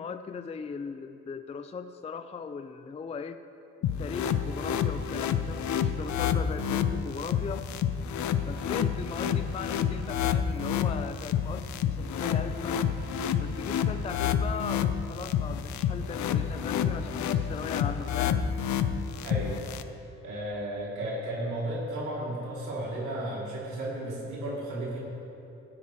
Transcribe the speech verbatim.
مواد كده زي الدراسات الصراحه واللي هو ايه تاريخ الجغرافيا والكلام ده، مفيش دراسات بقى زي تاريخ الجغرافيا. فكرهت المواد دي بمعنى انك انت فاهم اللي هو كانت مواد مسميه قوي، بس جيت تالتة اعدادي بقى خلاص ما فيش حل تاني غير انك تذاكر عشان تخلص الثانويه العامه، فاهم؟ ايوه. آه، ك- كان المواد طبعا بتأثر علينا بشكل سلبي، بس دي برضو خلتني